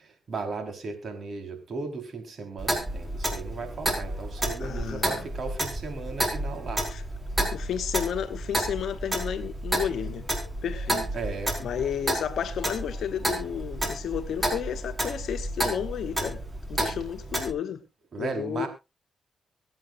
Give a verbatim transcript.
Balada sertaneja todo fim de semana tem, isso aí não vai faltar. Então você organiza pra ficar o fim de semana final lá. O fim de semana, o fim de semana terminar em, em Goiânia. Perfeito. É. Mas a parte que eu mais gostei do, do, desse roteiro foi essa, conhecer esse quilombo aí, cara. Me deixou muito curioso. Velho, eu... ma...